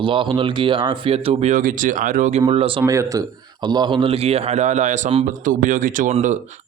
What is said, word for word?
അള്ളാഹു നൽകിയ ആഫിയത്ത് ഉപയോഗിച്ച് ആരോഗ്യമുള്ള സമയത്ത് അള്ളാഹു നൽകിയ ഹലാലായ സമ്പത്ത് ഉപയോഗിച്ചുകൊണ്ട്